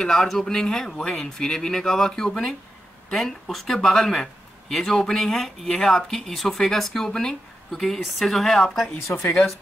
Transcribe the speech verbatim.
Large opening है वो है इंफीरियर वीना कावा की ओपनिंग। देन उसके बगल में ये जो ओपनिंग है ये है आपकी ईसोफेगस की ओपनिंग, क्योंकि इससे जो है आपका ईसोफेगस